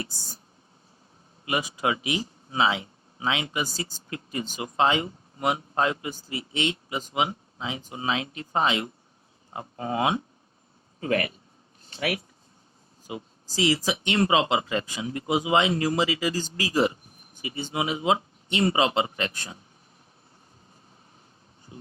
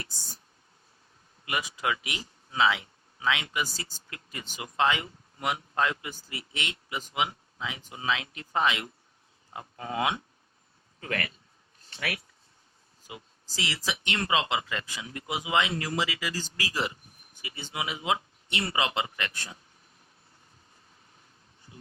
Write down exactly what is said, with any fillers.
six plus thirty-nine. nine plus six, fifteen. So five, one, five plus three, eight plus one, nine. So ninety-five upon twelve, right? So see, it's an improper fraction because why? Numerator is bigger. So it is known as what? Improper fraction.